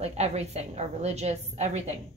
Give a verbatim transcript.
like everything, our religious, everything.